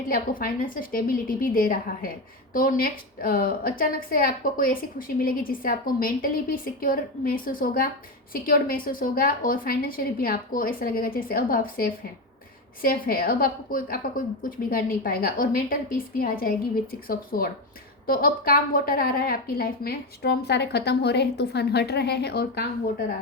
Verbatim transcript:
इसलिए आपको financial stability भी दे रहा है। तो नेक्स्ट अचानक से आपको कोई ऐसी खुशी मिलेगी जिससे आपको मेंटली भी सिक्योर महसूस होगा सिक्योर महसूस होगा और फाइनेंशियली भी आपको ऐसा लगेगा जैसे अब आप सेफ हैं सेफ है अब आपको कोई आपका कोई कुछ बिगाड़ नहीं पाएगा। और मेंटल पीस भी आ जाएगी विद सिक्स ऑफ स्वॉर्ड। तो अब काम वाटर आ रहा है आपकी लाइफ में, स्टॉर्म सारे खत्म हो रहे हैं, तूफान हट रहे हैं और काम वाटर आ